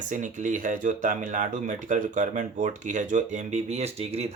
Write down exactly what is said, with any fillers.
निकली है जो तमिलनाडु मेडिकल रिक्वायरमेंट बोर्ड की है, जो एमबीबीएस डिग्री